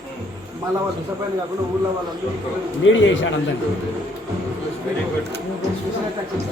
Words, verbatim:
మళ్ళీ వాళ్ళు డిసప్పాయింట్ కాకుండా ఊళ్ళో వాళ్ళందరూ లీడ్ చేశాడు అందరినీ. Very good.